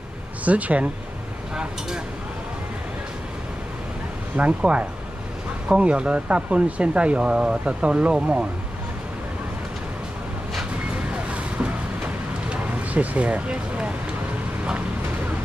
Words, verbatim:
十全。啊，对。难怪啊，公有的大部分现在有的都落寞了。谢谢。谢谢。